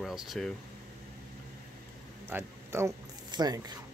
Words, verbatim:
else too. I don't think